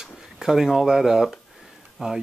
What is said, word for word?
cutting all that up. Uh,